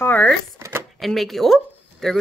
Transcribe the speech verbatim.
cars and making, oh,